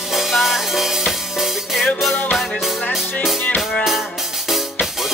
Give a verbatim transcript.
Be careful of when it's flashing in her eyes. But